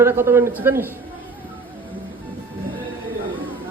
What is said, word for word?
কত করে নিচ্ছে জানিস?